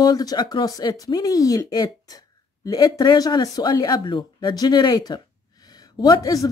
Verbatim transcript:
voltage across it. مين هي ال it؟ ال it راجعة للسؤال اللي قبله للجنريتور. what is